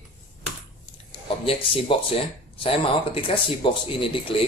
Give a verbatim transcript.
objek C box ya. Saya mau ketika C box ini diklik,